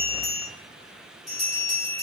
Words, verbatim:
(no speech)